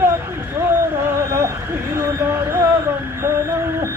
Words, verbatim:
వందనం